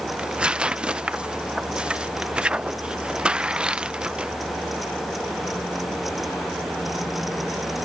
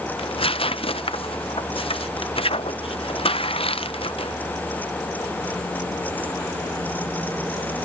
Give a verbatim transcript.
(no speech)